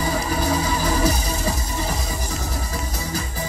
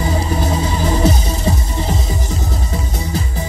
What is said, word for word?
(no speech)